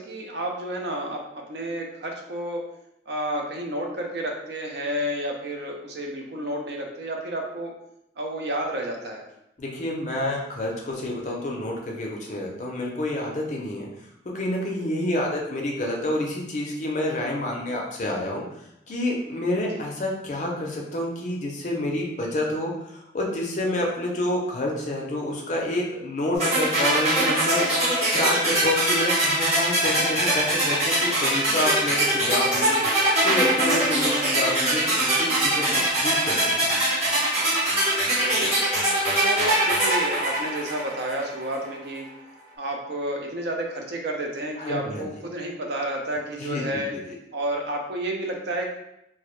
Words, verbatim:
कि आप जो है ना अप अपने खर्च को अ, कहीं नोट करके रखते हैं या फिर उसे बिल्कुल नोट नहीं रखते या फिर आपको अ, वो याद रह जाता है? देखिए, मैं खर्च को सही बताऊँ तो नोट करके कुछ नहीं रखता हूँ, मेरे को ये आदत ही नहीं है। तो कहीं न कहीं यही आदत मेरी गलत है और इसी चीज़ की मैं राय माँगने आपसे आया हूँ कि मेरे जी। ऐसा क्या कर सकता हूँ कि जिससे मेरी बचत हो और जिससे मैं अपने जो खर्च हैं, जो उसका एक नोट कर पाऊँ या उसे ट्रैक कर पाऊँ कि मेरे कहाँ-कहाँ कैसे-कैसे पैसे बचे, कोई तरीका आप मेरे को सुझाव दीजिए, कोई अच्छा सा तरीका सुझाव दीजिए जिससे चीज़ें मैं ठीक कर सकूँ। तो देखिए, आपने जैसा बताया शुरुआत में कि आप इतने ज़्यादा खर्चे कर देते हैं कि हाँ जी, हाँ आपको जी। खुद नहीं पता रहता कि जो जी, है जी, जी, जी। और आपको ये भी लगता है